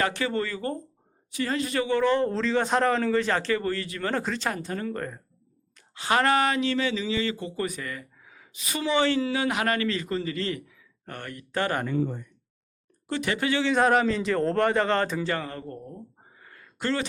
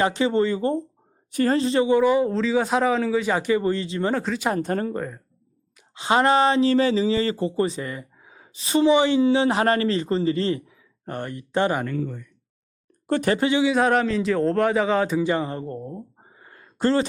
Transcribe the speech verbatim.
약해 보이고 현실적으로 우리가 살아가는 것이 약해 보이지만 그렇지 않다는 거예요. 하나님의 능력이 곳곳에 숨어있는 하나님의 일꾼들이 있다라는 거예요. 그 대표적인 사람이 이제 오바다가 등장하고, 그리고